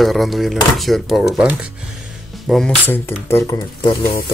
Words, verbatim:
agarrando bien la energía del power bank. Vamos a intentar conectarlo otra